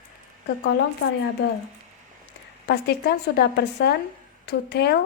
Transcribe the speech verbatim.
ke kolom variabel. Pastikan sudah persen to tail